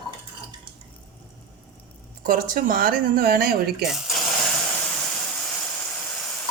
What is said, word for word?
കുറച്ച് മാറി നിന്ന് വേണേ ഒഴിക്കാൻ.